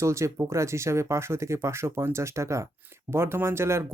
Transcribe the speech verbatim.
চলছে পোকরাজ হিসাবে পাঁচশো থেকে পাঁচশো পঞ্চাশ টাকা। বর্ধমান জেলার